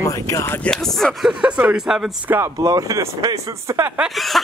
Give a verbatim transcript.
My God, yes. So he's having Scott blow it in his face instead.